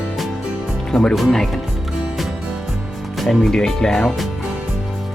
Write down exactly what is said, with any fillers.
เรามาดูข้างในกันได้มีเดือยอีกแล้ว